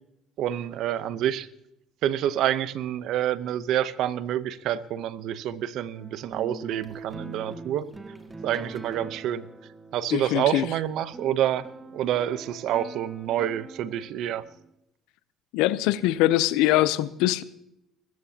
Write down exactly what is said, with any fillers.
Und äh, an sich finde ich das eigentlich ein, äh, eine sehr spannende Möglichkeit, wo man sich so ein bisschen, ein bisschen ausleben kann in der Natur. Das ist eigentlich immer ganz schön. Hast du das auch schon Definitiv. mal gemacht oder, oder ist es auch so neu für dich eher? Ja, tatsächlich wäre das eher so ein bisschen